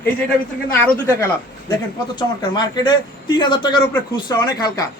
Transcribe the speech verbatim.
এই যে এটার ভিতরে কিন্তু আরো দুইটা কালার দেখেন কত চমৎকার, মার্কেটে তিন হাজার টাকার উপরে খুচরা, অনেক হালকা।